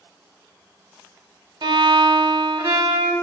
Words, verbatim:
(no speech)